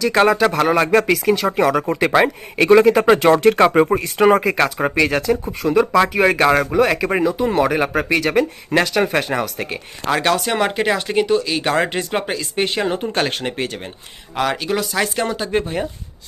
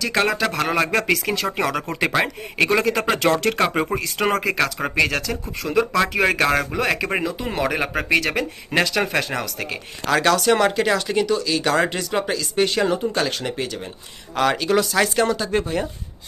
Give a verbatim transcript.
যে কালারটা ভালো লাগবে আপনি স্ক্রিনশট নিয়ে অর্ডার করতে পারেন। এগুলো কিন্তু আপনার জর্জেট কাপড়ের উপর স্টোনওয়ার্কের কাজ করা পেয়ে যাচ্ছেন। খুব সুন্দর পার্টি ওয়্যার গাড়াগুলো একেবারে নতুন মডেল আপনারা পেয়ে যাবেন ন্যাশনাল ফ্যাশন হাউস থেকে। আর গাউসিয়া মার্কেটে আসলে কিন্তু এই গাড়ার ড্রেসগুলো আপনার স্পেশাল নতুন কালেকশনে পেয়ে যাবেন। আর এগুলো সাইজ কেমন থাকবে ভাইয়া?